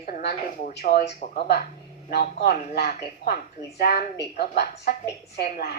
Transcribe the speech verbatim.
phần multiple choice của các bạn nó còn là cái khoảng thời gian để các bạn xác định xem là